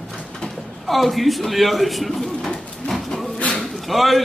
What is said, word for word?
Al kişi ya şu. Hayır.